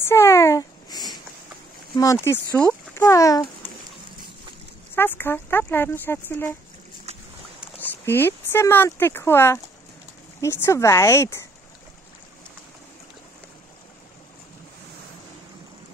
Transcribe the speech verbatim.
Proszę. Monty, super. Saskia, da bleiben, Schatzile. Spitze, Manticore. Nicht so weit.